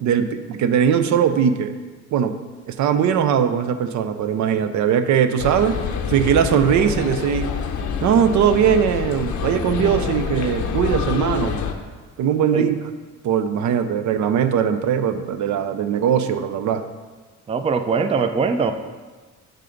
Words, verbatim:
del, que tenía un solo pique. Bueno, estaba muy enojado con esa persona, pero imagínate, había que, tú sabes, fingir la sonrisa y decir, no, todo bien, eh, vaya con Dios y que cuídese, hermano, tengo un buen día. Por, imagínate, el reglamento de la empresa, de la, del negocio, bla, bla, bla. No, pero cuéntame, cuéntame.